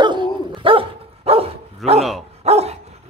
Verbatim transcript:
Bruno.